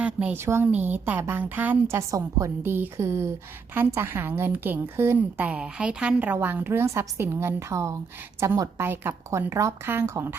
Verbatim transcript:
ากในช่วงนี้แต่บางท่านจะส่งผลดีคือท่านจะหาเงินเก่งขึ้นแต่ให้ท่านระวังเรื่องทรัพย์สินเงินทองจะหมดไปกับคนรอบข้างของ